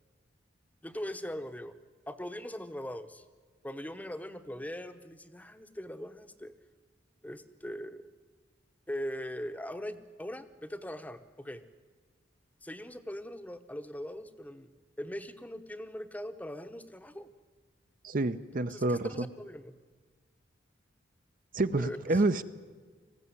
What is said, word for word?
Yo te voy a decir algo, Diego. Aplaudimos a los graduados. Cuando yo me gradué, me aplaudieron. Felicidades, te graduaste. Este, eh, ahora, ahora vete a trabajar. Ok. Seguimos aplaudiendo a los, gra- a los graduados, pero en, en México no tiene un mercado para darnos trabajo. Sí, tienes Entonces, ¿qué toda la estamos razón. aplaudiendo? Sí, pues Eh, eso es